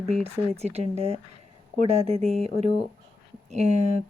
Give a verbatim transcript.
Beads വെച്ചിട്ടുണ്ട്. കൂടാതെ ഇതേ ഒരു